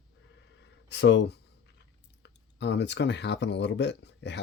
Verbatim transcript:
So um, it's going to happen a little bit. It